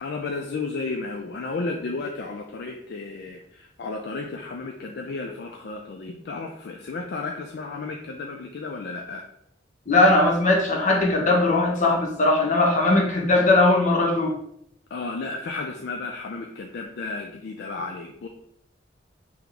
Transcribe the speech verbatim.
انا بنزله زي ما هو. انا هقول لك دلوقتي على طريقه آه، على طريقه الحمام الكداب هي اللي فيها الخياطه دي. تعرف سمعت عن اكله اسمها حمام الكداب قبل كده ولا لا؟ لا انا ما سمعتش عن حد كداب غير واحد صاحبي الصراحه، انما حمام الكداب ده انا اول مره اشوفه. اه لا، في حاجه اسمها بقى الحمام الكداب ده جديده بقى عليك.